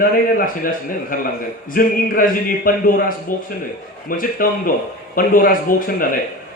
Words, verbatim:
लासै लासैनो ओंखारलांगोन जों इंराजिनि पान्डरास बक्स होनो मोनसे टार्म दं पान्डरास बक्स होननानै